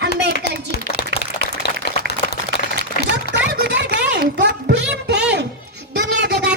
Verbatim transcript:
अंबेडकर जी जो कर गुजर गए वो भीम थे। दुनिया जगह